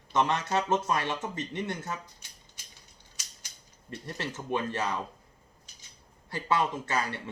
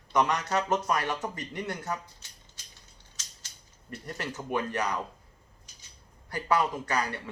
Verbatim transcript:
ต่อมาครับรถไฟเราก็บิดนิดนึงครับบิดให้เป็นขบวนยาวให้เป้าตรงกลางเนี่ยมัน